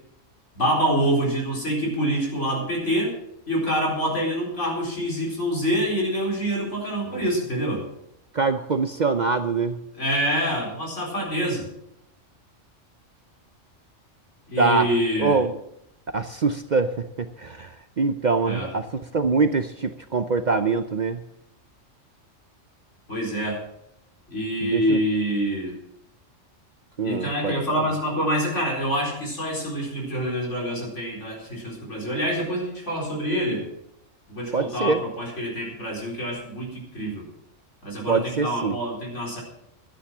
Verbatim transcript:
baba ovo de não sei que político lá do P T, e o cara bota ele no cargo X Y Z e ele ganha um dinheiro pra caramba por isso, entendeu? Cargo comissionado, né? É, uma safadeza. Tá. E... Oh, assusta. Então, é. assusta muito esse tipo de comportamento, né? Pois é. E... Hum, e cara, eu ia falar mais uma coisa, mas, cara, eu acho que só esse Luiz Felipe de Orleans Bragança tem das chances pro Brasil. Aliás, depois a gente fala sobre ele, eu vou te Pode contar ser. uma proposta que ele tem pro Brasil que eu acho muito incrível. Mas agora tem que, dar uma, tem que dar uma